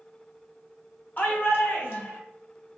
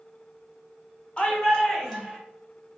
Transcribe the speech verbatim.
Are you ready?